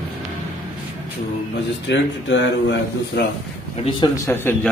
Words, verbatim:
तो magistrate retire हुआ है, दूसरा एडिशनल सेशन